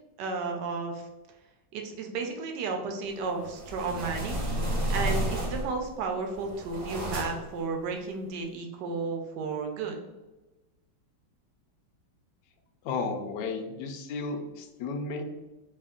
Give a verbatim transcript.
uh, of it's, it's basically the opposite of strong money, and it's the most powerful tool you have for breaking the equal for good. Oh, wait, you still still make